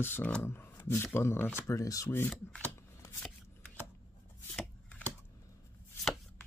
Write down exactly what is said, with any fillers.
This, um, this bundle, that's pretty sweet.